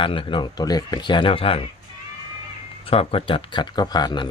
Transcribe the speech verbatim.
อันนะพี่น้องตัวเลขเป็นแค่แนวทางชอบก็จัดขัดก็ผ่านนั่น